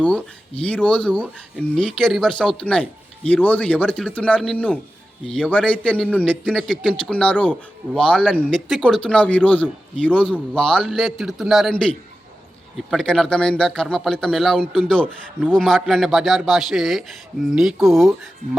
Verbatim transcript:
ఈరోజు నీకే రివర్స్ అవుతున్నాయి. ఈరోజు ఎవరు తిడుతున్నారు నిన్ను? ఎవరైతే నిన్ను నెత్తినెక్కించుకున్నారో వాళ్ళ నెత్తి కొడుతున్నావు. ఈరోజు ఈరోజు వాళ్ళే తిడుతున్నారండి. ఇప్పటికైనా అర్థమైందా కర్మ ఫలితం ఎలా ఉంటుందో? నువ్వు మాట్లాడిన బజార్ భాషే నీకు